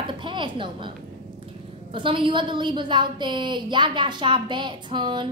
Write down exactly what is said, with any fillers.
the past no more. For some of you other Libras out there, y'all got y'all bad tongue.